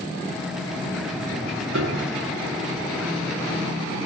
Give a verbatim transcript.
(no speech)